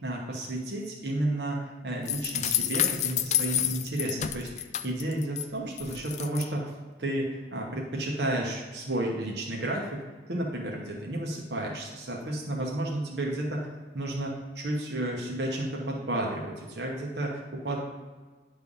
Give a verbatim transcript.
а, посвятить именно, э, лично себе, каким-то своим интересам. То есть идея идет в том, что за счет того, что ты, а, предпочитаешь свой личный график, ты, например, где-то не высыпаешься, соответственно, возможно, тебе где-то нужно чуть, э, себя чем-то подбадривать, у тебя где-то упад